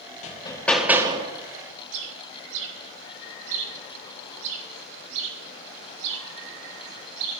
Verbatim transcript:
(no speech)